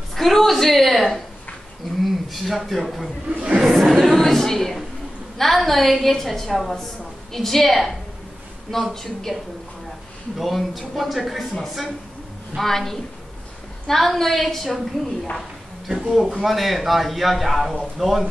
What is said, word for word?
스크루지! 음, 시작되었군. 스크루지, 난 너에게 찾아왔어. 이제 넌 죽게 될 거야. 넌 첫 번째 크리스마스? 아니, 난 너의 적응이야. 됐고 그만해. 나 이야기 알아. 넌